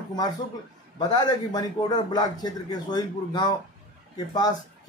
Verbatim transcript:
कुमार शुक्ल बता दें कि मनीकोडर ब्लॉक क्षेत्र के सोहिलपुर गांव के पास